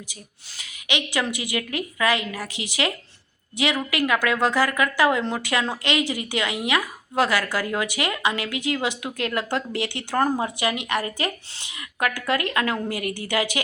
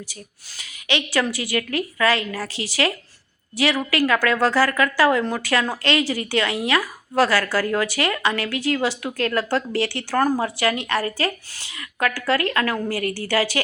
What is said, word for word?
છે। એક ચમચી જેટલી રાઈ નાખી છે। જે રૂટિંગ આપણે વઘાર કરતા હોય મૂઠિયાનો એ જ રીતે અહીંયા વઘાર કર્યો છે। અને બીજી વસ્તુ કે લગભગ બેથી ત્રણ મરચાંની આ રીતે કટ કરી અને ઉમેરી દીધા છે।